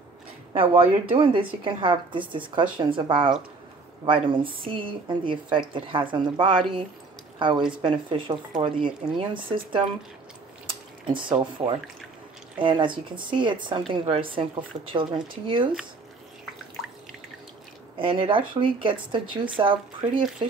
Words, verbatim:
Now, while you're doing this, you can have these discussions about vitamin C and the effect it has on the body, how it's beneficial for the immune system, and so forth. And as you can see, it's something very simple for children to use. And it actually gets the juice out pretty efficiently.